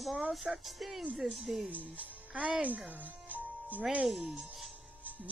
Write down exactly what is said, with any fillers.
of all such things as these: anger, rage,